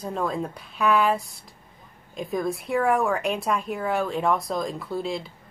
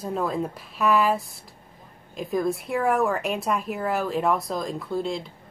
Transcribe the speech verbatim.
I know in the past, if it was hero or anti-hero, it also included